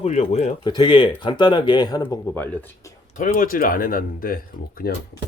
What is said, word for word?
보려고 해요. 되게 간단하게 하는 방법 알려드릴게요. 설거지를 안 해놨는데 뭐 그냥